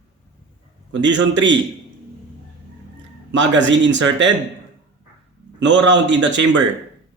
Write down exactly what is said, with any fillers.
Condition three. Magazine inserted. No round in the chamber.